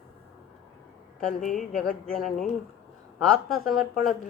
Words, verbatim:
తల్లి జగజ్జనని ఆత్మ సమర్పణ